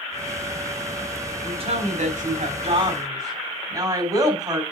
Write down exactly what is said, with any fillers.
You tell me that you have daughters. Now I will part